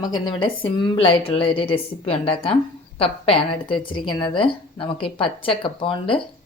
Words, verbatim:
നമുക്കിന്നിവിടെ സിമ്പിളായിട്ടുള്ള ഒരു റെസിപ്പി ഉണ്ടാക്കാം. കപ്പയാണ് എടുത്ത് വെച്ചിരിക്കുന്നത്. നമുക്ക് ഈ പച്ച കപ്പ കൊണ്ട്